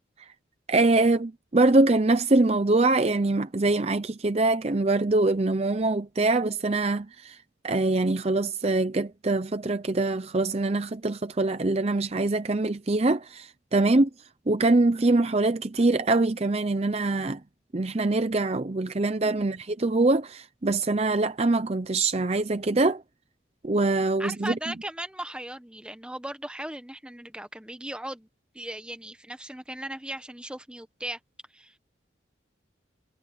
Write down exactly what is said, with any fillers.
آه برضو كان نفس الموضوع يعني مع- زي معاكي كده، كان برضو ابن ماما وبتاع. بس انا آه يعني خلاص، آه، جت فترة كده خلاص ان انا خدت الخطوة لا- اللي انا مش عايزة اكمل فيها. تمام. وكان في محاولات كتير قوي كمان ان انا ان احنا نرجع والكلام ده من ناحيته هو. بس انا لا، ما كنتش عايزة كده و- عارفة وسابت. ده كمان محيرني، لان هو برضو حاول ان احنا نرجع، وكان بيجي يقعد ي- يعني في نفس المكان اللي انا فيه عشان يشوفني وبتاع.